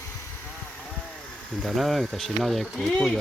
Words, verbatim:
Thì đó nó ta xin nói về cụ